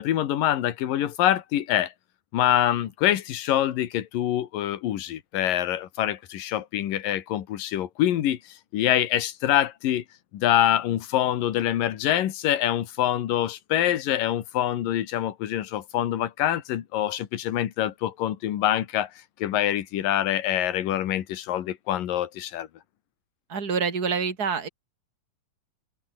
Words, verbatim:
prima domanda che voglio farti è: ma, mhmm, questi soldi che tu, uhm, usi per fare questo shopping, ehm, compulsivo, quindi li hai estratti da un fondo delle emergenze? È un fondo spese? È un fondo, diciamo così, non so, fondo vacanze o semplicemente dal tuo conto in banca che vai a ritirare, ehm, regolarmente i soldi quando ti serve? Allora, dico la verità,